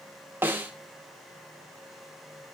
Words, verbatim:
(no speech)